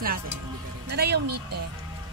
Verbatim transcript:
natin. Nara yung meat eh.